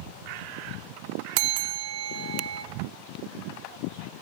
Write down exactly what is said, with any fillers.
(no speech)